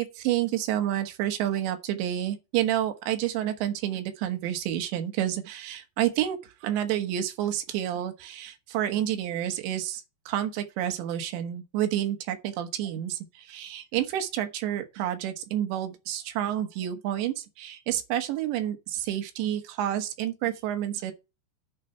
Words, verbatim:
Thank you so much for showing up today. You know, I just want to continue the conversation because I think another useful skill for engineers is conflict resolution within technical teams. Infrastructure projects involve strong viewpoints, especially when safety, cost, and performance